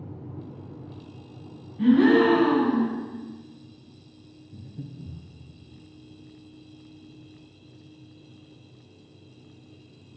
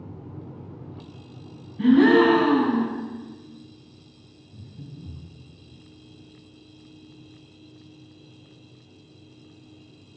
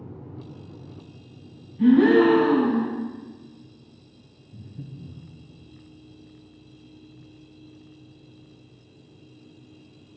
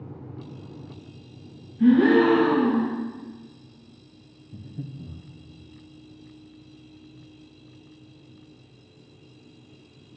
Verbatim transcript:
(no speech)